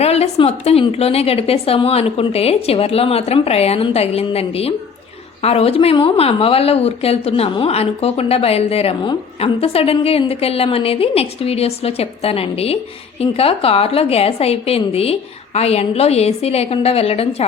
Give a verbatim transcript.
Holidays మొత్తం ఇంట్లోనే గడిపేసాము అనుకుంటే చివరిలో మాత్రం ప్రయాణం తగిలిందండి. ఆ రోజు మేము మా అమ్మ వాళ్ళ ఊరికి వెళ్తున్నాము, అనుకోకుండా బయలుదేరాము. అంత సడన్గా ఎందుకు వెళ్ళామనేది నెక్స్ట్ వీడియోస్లో చెప్తానండి. ఇంకా కార్లో గ్యాస్ అయిపోయింది, ఆ ఎండలో ఏసీ లేకుండా వెళ్ళడం